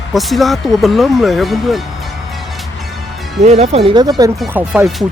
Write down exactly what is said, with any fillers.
ก็อดซิลล่าตัวเบิ่มเริ่มเลยครับเพื่อนๆนี่แล้วฝั่งนี้ก็จะเป็นภูเขาไฟฟู